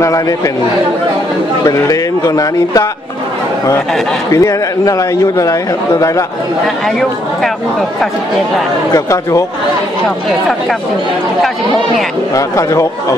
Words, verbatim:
อะไรนี่เป็นเป็นเลนก่อนนานอินตะปีนี้อะไรอายุอะไรตัวใดละอายุเก้าเกือบเก้าสิบเจ็ดละเกือบเก้าสิบหกเกือบเก้าสิบเก้าสิบหกเนี่ยเก้าสิบหก